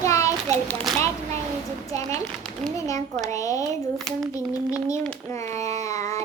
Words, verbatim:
Guys, welcome back to my YouTube channel. ഇന്ന് ഞാൻ കുറേ ദിവസം പിന്നെയും പിന്നെയും